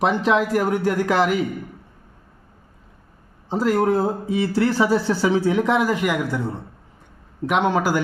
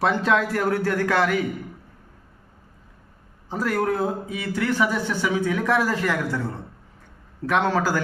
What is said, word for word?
ಪಂಚಾಯಿತಿ ಅಭಿವೃದ್ಧಿ ಅಧಿಕಾರಿ ಅಂದರೆ ಇವರು ಈ ತ್ರಿಸದಸ್ಯ ಸಮಿತಿಯಲ್ಲಿ ಕಾರ್ಯದರ್ಶಿಯಾಗಿರ್ತಾರೆ. ಇವರು ಗ್ರಾಮ ಮಟ್ಟದಲ್ಲಿ